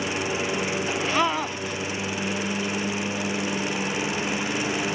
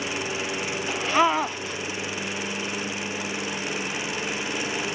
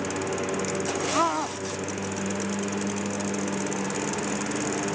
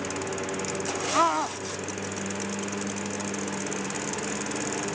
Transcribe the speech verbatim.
Ah!